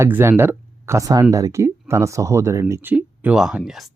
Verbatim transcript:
Alexander కసాండర్కి తన సహోదరునిచ్చి వివాహం చేస్తాడు.